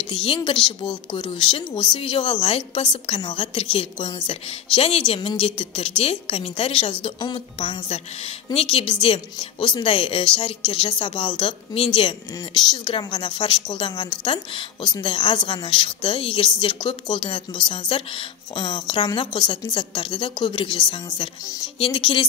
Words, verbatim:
Ең бірінші болып көру үшін осы видеоға лайк басып, каналға тіркеліп қойыңыздар. Және де міндетті түрде комментарий жазуды ұмытпаңыздар. Мінекей бізде осындай шариктер жасап алдық. Менде үш жүз грамм ғана фарш қолданғандықтан осындай аз ғана шықты. Егер сіздер көп қолданатын болсаңыздар, құрамына қосатын заттарды да көбірек жасаңыздар. Енді келесі